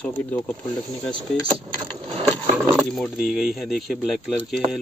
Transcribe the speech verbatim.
Socket, दो cup hold रखने का स्पेस, रिमोट दी गई है। देखिए ब्लैक कलर के है।